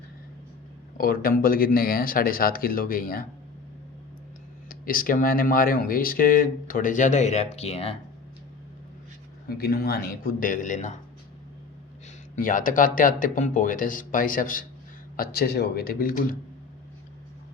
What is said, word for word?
और डंबल कितने गए हैं, साढ़े सात किलो के ही हैं। इसके मैंने मारे होंगे, इसके थोड़े ज़्यादा ही रैप किए हैं, गिनूंगा नहीं, खुद देख लेना। यहाँ तक आते आते पंप हो गए थे, बाइसेप्स अच्छे से हो गए थे बिल्कुल।